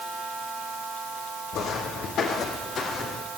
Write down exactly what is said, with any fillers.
(no speech)